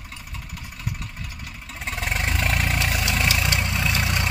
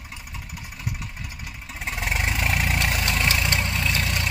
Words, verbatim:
(no speech)